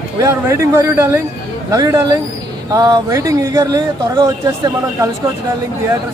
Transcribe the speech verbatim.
We are waiting for you, darling. Love you, darling. Uh, waiting eagerly. Torga vacheste manam kalusukochu, darling. Theater